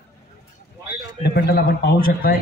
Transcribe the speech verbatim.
डिपेंडल आपण पाहू शकता।